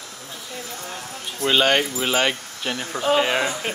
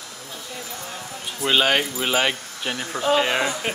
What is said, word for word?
We like we like Jennifer's oh. hair.